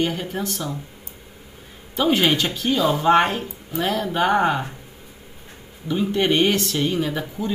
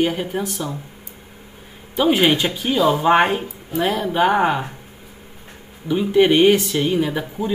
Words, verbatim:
e a retenção. Então, gente, aqui ó, vai, né, da, do interesse aí, né, da curiosidade.